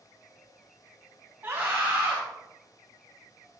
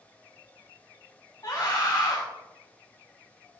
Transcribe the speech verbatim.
(no speech)